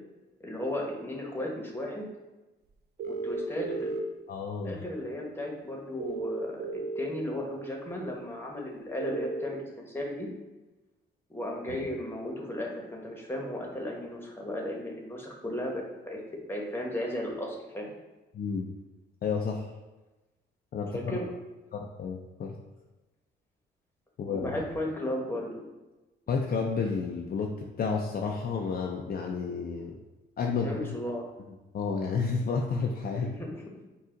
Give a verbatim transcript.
اللي هو اتنين اخوات مش واحد. والتويستاية اللي في اه. الاخر اللي هي بتاعت برضو آه، التاني اللي هو هوك جاكمان لما عمل الآلة اللي هي بتعمل استنساخ دي، وقام جاي موته في الاخر. فانت مش فاهم هو قتل انهي نسخة بقى، لان النسخ كلها بقت بقت بقت فاهم زي زي الاصل، فاهم. مم. ايوه صح. انا افتكرت. فاكر. صح ايوه افتكرت. وبحب فايت كلاب برضو. فايت كلاب البلوت بتاعه الصراحة ما يعني أجمد بلوت. يعمل صداع. اه يعني اتفرجت عليه في حياتي.